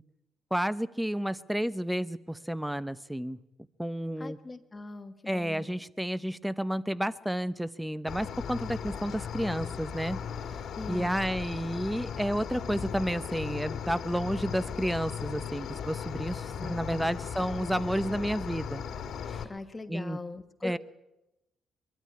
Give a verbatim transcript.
Quase que umas três vezes por semana, assim, Ai, com que legal, que é, a bom. gente tem a gente tenta manter bastante, assim, ainda mais por conta da questão das crianças, né. E Sim. aí, é outra coisa também, assim, é estar longe das crianças, assim, que os meus sobrinhos, na verdade, são os amores da minha vida. Ai, que En legal. Quan é.